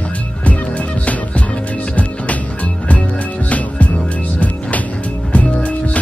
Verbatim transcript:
(no speech)